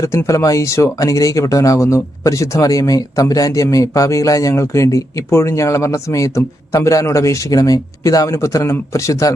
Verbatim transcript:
ഉദരത്തിൻ ഫലമായി ഈശോ അനുഗ്രഹിക്കപ്പെട്ടവനാകുന്നു. പരിശുദ്ധ മറിയമേ, തമ്പുരാന്റെ അമ്മേ, പാപികളായ ഞങ്ങൾക്ക് വേണ്ടി ഇപ്പോഴും ഞങ്ങളുടെ മരണസമയത്തും തമ്പുരാനോട് അപേക്ഷിക്കണമേ. പിതാവിനും പുത്രനും പരിശുദ്ധാത്മാവിനും